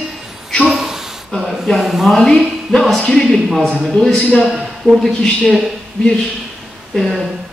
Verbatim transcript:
çok yani mali ve askeri bir malzeme. Dolayısıyla oradaki işte bir e,